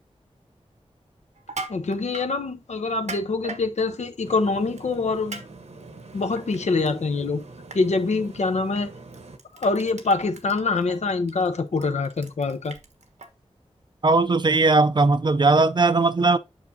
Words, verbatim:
क्योंकि ये ना अगर आप देखोगे तो एक तरह से इकोनॉमी को और बहुत पीछे ले जाते हैं ये लोग। ये जब भी क्या नाम है, और ये पाकिस्तान ना हमेशा इनका सपोर्टर रहा है आतंकवाद का। हाँ वो तो सही है आपका, मतलब ज्यादातर मतलब